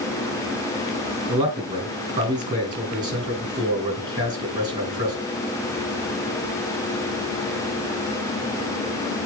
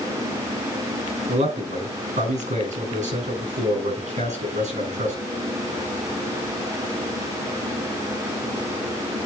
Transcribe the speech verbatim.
Reluctantly, Bobby's glance over the center of the floor where the casket rested on trestles.